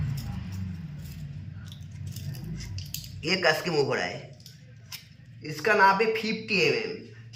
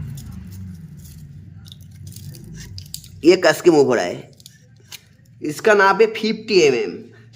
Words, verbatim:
ये कस के मुंह पर आए। इसका नाप है फिफ्टी एम एम।